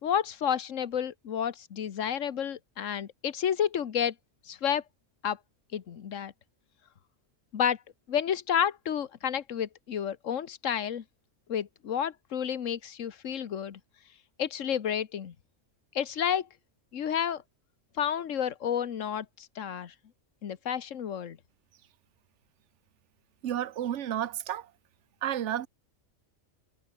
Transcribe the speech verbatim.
what's fashionable, what's desirable, and it's easy to get swept up in that. But when you start to connect with your own style, with what truly makes you feel good, it's liberating. It's like you have found your own North Star in the fashion world. Your own North Star? I love